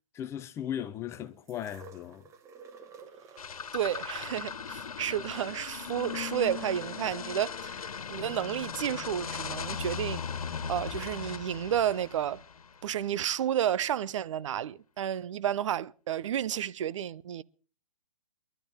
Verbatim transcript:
就是输赢会很快，是吧？对，是的，输输得也快，赢得快。你的你的能力、技术只能决定，呃，就是你赢的那个，不是你输的上限在哪里。但一般的话，呃，运气是决定你